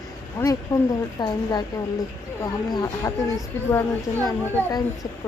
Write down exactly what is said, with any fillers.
অনেকক্ষণ ধরে টাইম লাগে অলরেডি। তো আমি হাতের স্পিড বাড়ানোর জন্য আমি একটা টাইম সেট